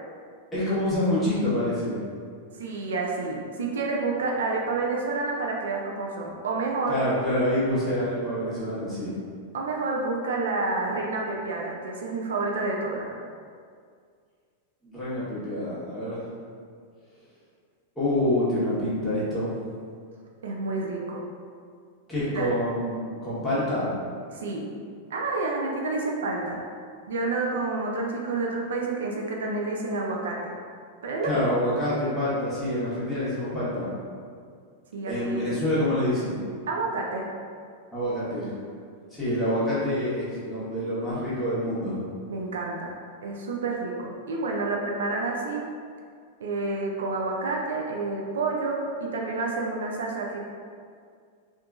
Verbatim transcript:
Es como un sanguchito, parece. Sí, así. Si quieres, busca arepa venezolana para que veas cómo son. O mejor, Claro, claro, ahí puse arepa venezolana, sí. o mejor busca la reina pepiada, que esa es mi favorita de todas. Reina pepiada, a ver. Uh, tiene una pinta esto. Es muy rico. ¿Qué es Te- con, con palta? sí. Ah, y en Argentina dicen palta. Yo he hablado con otros chicos de otros países que dicen que también le dicen aguacate. Pero Claro, aguacate, palta, sí, en Argentina le decimos palta. sí, En aquí Venezuela, ¿cómo le dicen? aguacate. Aguacate. Sí, el aguacate es lo- de lo más rico del mundo. Me encanta. Es súper rico. Y bueno, la preparan así, eh, con aguacate, el pollo y también hacen una salsa que